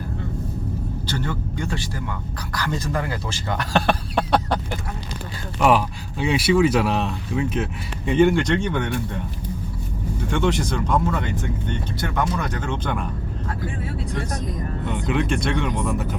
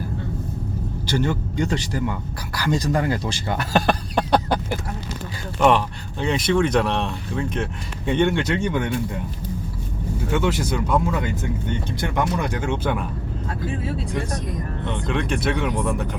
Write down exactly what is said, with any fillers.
저녁 여덟 시 되면 캄캄해진다는 거야, 도시가. 어, 그냥 시골이잖아. 그러니까 그냥 이런 걸 즐기면 되는데 대도시에서는 밤문화가 있어. 김천에 밤문화가 제대로 없잖아. 아, 그리고 여기 제각이야. 어, 그런 게 적응을 못 한다 카라.